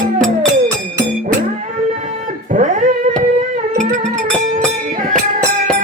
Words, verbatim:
(no speech)